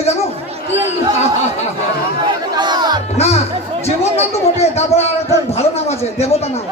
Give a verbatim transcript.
জানো না জীবন নাম তো বটে, তারপরে আর একটা ভালো নাম আছে দেবতা নাম।